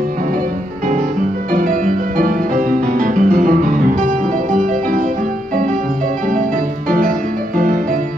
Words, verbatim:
(no speech)